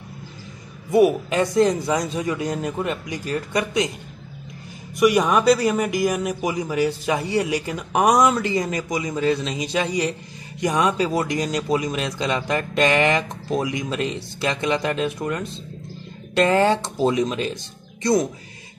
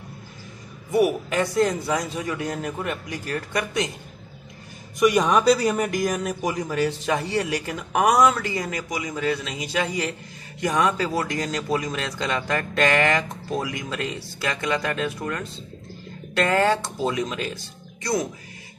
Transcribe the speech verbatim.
वो ऐसे एंजाइम्स हैं जो डीएनए को रेप्लिकेट करते हैं। सो so, यहाँ पे भी हमें डीएनए पॉलीमरेज चाहिए, लेकिन आम डीएनए पॉलीमरेज नहीं चाहिए। यहाँ पे वो डीएनए पॉलीमरेज कहलाता है टैक पॉलीमरेज। क्या कहलाता है डियर स्टूडेंट्स? Taq polymerase. क्यों?